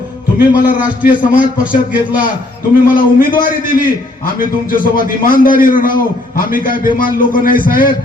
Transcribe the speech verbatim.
तुम्ही मला राष्ट्रीय समाज पक्षात घेतला, तुम्ही मला उमेदवारी दिली, आम्ही तुमच्या सोबत इमानदारीने राहू, आम्ही काय बेमान लोक नाही साहेब।